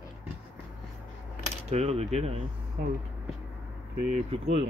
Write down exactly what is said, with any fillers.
D'ailleurs, le gain, hein. C'est plus gros.